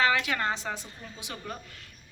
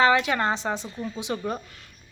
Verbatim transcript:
लावायच्या ना असं असं कुंकू सगळं